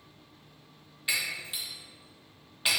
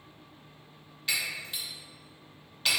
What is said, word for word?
(no speech)